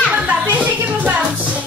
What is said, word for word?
Pemba, P C que Pemba.